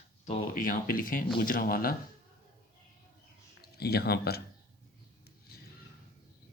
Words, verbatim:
तो यहाँ पे लिखें गुजरांवाला यहाँ पर।